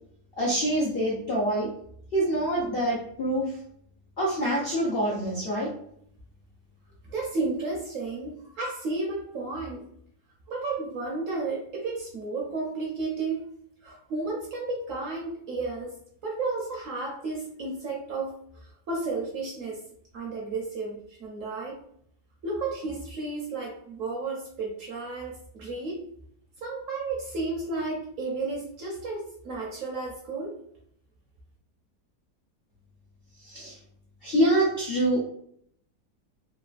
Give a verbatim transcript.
Uh, she is their toy. He's not that proof of natural godness, right? That's interesting. I see your point. But I wonder if it's more complicated. Humans can be kind, yes, but we also have this instinct of for selfishness and aggression, right? Look at histories like wars, betrayals, greed. Sometimes it seems like evil is just as natural as good. Yeah, true.